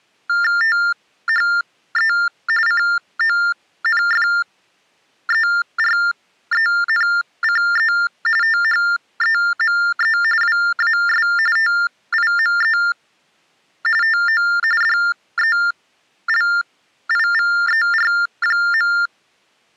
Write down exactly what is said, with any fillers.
(no speech)